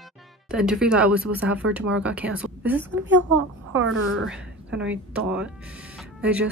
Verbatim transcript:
The interview that I was supposed to have for tomorrow got canceled. This is gonna be a lot harder than I thought. I just